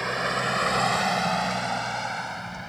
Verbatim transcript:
(no speech)